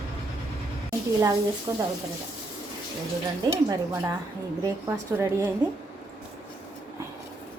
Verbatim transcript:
ఇంటి ఇలాగ చేసుకొని తాగుతారు ఇక. చూడండి మరి మన ఈ బ్రేక్ఫాస్ట్ రెడీ అయింది.